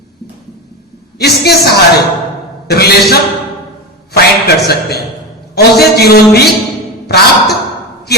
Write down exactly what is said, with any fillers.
इसके सहारे relation find कर सकते हैं। ऑसेजियोज भी प्राप्त